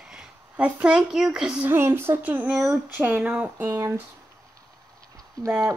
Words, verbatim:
I thank you because I am such a new channel and that